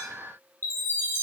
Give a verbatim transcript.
(no speech)